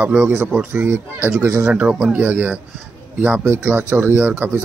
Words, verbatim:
आप लोगों के सपोर्ट से एक एजुकेशन सेंटर ओपन किया गया है। यहाँ पे क्लास चल रही है और काफ़ी